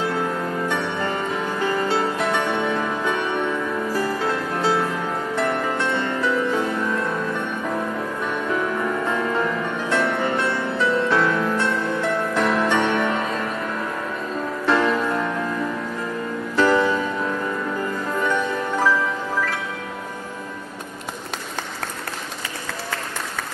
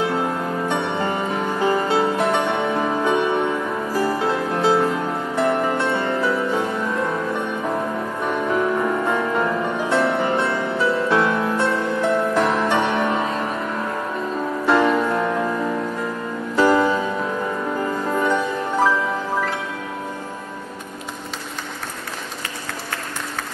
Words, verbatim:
(no speech)